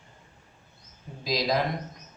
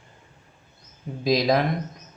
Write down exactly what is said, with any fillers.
बेलन